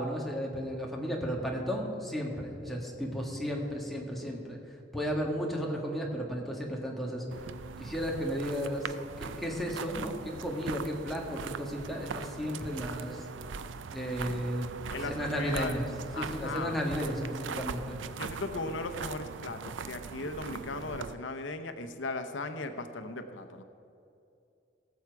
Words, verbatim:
No, eso ya depende de cada familia, pero el panetón siempre, o sea, es tipo siempre, siempre, siempre. Puede haber muchas otras comidas, pero el panetón siempre está. Entonces, quisiera que me digas qué, qué es eso, ¿no? ¿Qué comida, qué plato, qué cosita está siempre en las, eh, en las cenas navideñas? Sí, sí, las cenas navideñas específicamente. Yo creo que uno de los mejores platos de aquí del dominicano de la cena navideña es la lasaña y el pastelón de plátano.